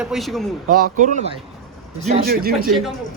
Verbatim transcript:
पैसे कमवू. हा करू ना भाई. जिमचे जिमचे